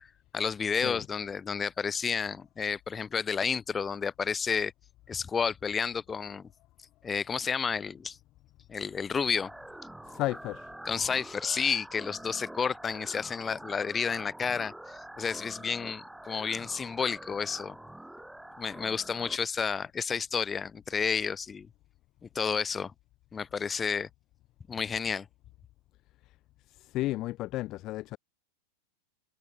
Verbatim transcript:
a los videos Sí, donde, donde aparecían, eh, por ejemplo, el de la intro, donde aparece Squall peleando con, eh, ¿cómo se llama? El, el, el rubio, Cypher. con Cypher, sí, que los dos se cortan y se hacen la, la herida en la cara. O sea, es, es bien, como bien simbólico eso. Me, me gusta mucho esa, esa historia entre ellos y, y todo eso. Me parece muy genial. Sí, muy potente. O sea, de hecho,